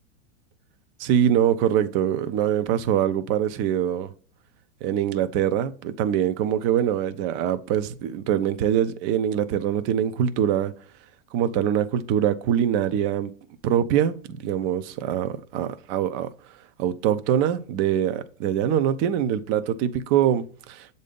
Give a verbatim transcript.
Sí, no, correcto. No, a mí me pasó algo parecido en Inglaterra. Pues, también como que, bueno, allá, ah, pues realmente allá en Inglaterra no tienen cultura como tal, una cultura culinaria propia, digamos, a- a- a- a- autóctona de, de allá. No, no tienen el plato típico.